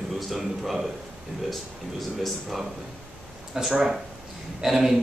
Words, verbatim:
If it was done in the private invest, if it was invested privately. That's right. And I mean,